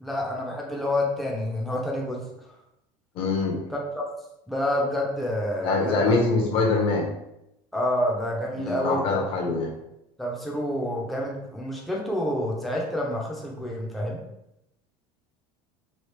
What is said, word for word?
لا انا بحب اللي هو التاني، اللي هو تاني جزء. امم. تاني شخص ده بجد. ذا بجد. اميزنج سبايدر مان. اه ده جميل قوي بصراحة فعلا بجد. حلو يعني. تمثيله جامد، ومشكلته زعلت لما خسر جوين، فاهم.